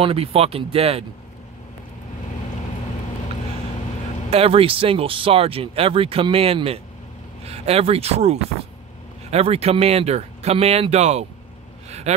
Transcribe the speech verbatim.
going to be fucking dead. Every single sergeant, every commandment, every truth, every commander, commando,